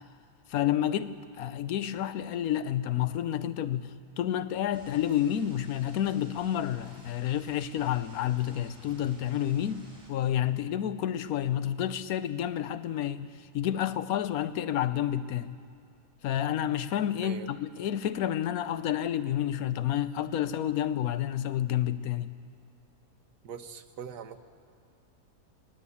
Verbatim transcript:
فلما جيت جه يشرح لي قال لي لا، انت المفروض انك انت ب- طول ما انت قاعد تقلبه يمين وشمال، اكنك بتأمر آه، رغيف عيش كده على على البوتاجاز، تفضل تعمله يمين ويعني تقلبه كل شويه، ما تفضلش سايب الجنب لحد ما ي- يجيب اخره خالص وبعدين تقلب على الجنب التاني. فانا مش فاهم ايه، طب ايه الفكره من ان انا افضل اقلب يمين وشمال؟ طب ما افضل اسوي جنب وبعدين اسوي الجنب التاني. بص خدها